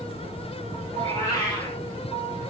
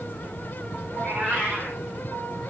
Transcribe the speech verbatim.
(no speech)